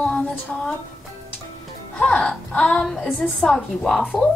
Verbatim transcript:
on the top. Huh, um, is this soggy waffle?